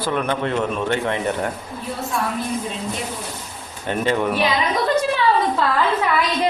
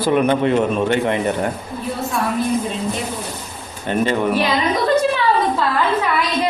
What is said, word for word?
சொல்லுன்னா போய் ஒரு நூறுரூவாய்க்கு வாங்கிட்டு வரேன். ரெண்டே போதும்.